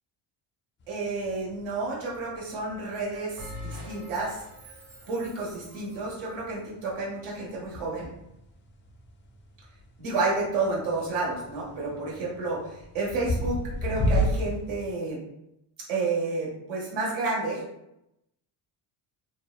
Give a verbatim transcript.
Eh, no, yo creo que son redes distintas, públicos distintos. Yo creo que en TikTok hay mucha gente muy joven. Digo, hay de todo en todos lados, ¿no? Pero, por ejemplo, en Facebook creo que hay gente, eh, pues, más grande,